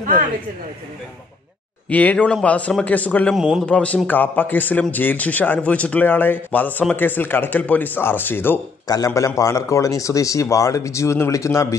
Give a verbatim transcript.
ഏഴോളം വധശ്രമ കേസുകളിലും മൂന്ന് പ്രാവശ്യം കാപ്പ കേസിലും ജയിൽ ശിക്ഷ അനുഭവിച്ചിട്ടുള്ളയാളെ വധശ്രമ കേസിൽ കടയ്ക്കൽ പോലീസ് അറസ്റ്റ് ചെയ്തു. കല്ലമ്പലം പാണർ കോളനി സ്വദേശി വാർഡ് ബിജു എന്ന് വിളിക്കുന്ന